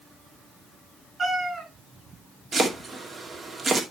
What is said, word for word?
(no speech)